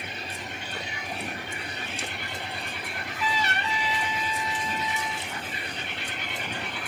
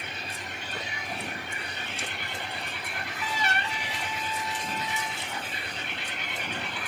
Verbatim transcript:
(no speech)